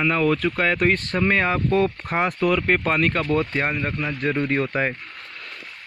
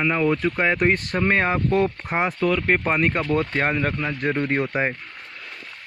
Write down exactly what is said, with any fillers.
खाना हो चुका है, तो इस समय आपको ख़ास तौर पे पानी का बहुत ध्यान रखना ज़रूरी होता है।